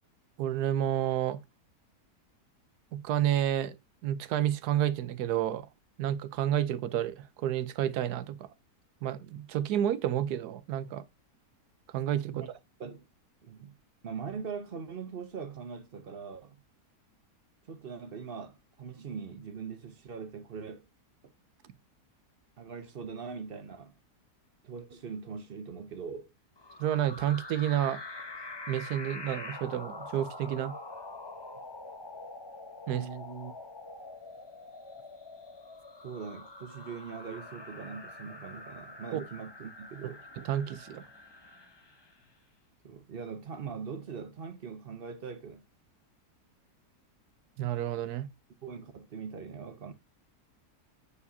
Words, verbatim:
俺もお金の使い道考えてんだけど、なんか考えてることある。これに使いたいなとか。まあ、貯金もいいと思うけど、なんか考えてるこまあ、とある。やっぱまあ、前から株の投資は考えてたから、ちょっとなんか今、試しに自分でちょっと調べて、これ上がりそうだな、みたいな、投資するの面白いと思うけど、それは何短期的な目線でなのそれとも長期的なう目線。ーん、そうだね、今年中に上がりそうとか、なんかそんな感じかな。まだ決お、まってないけど、短期っすよ。そういや、でもた、まあ、どっちだ、短期を考えたいけど、なるほどね。コイン買ってみたりね、わかんない。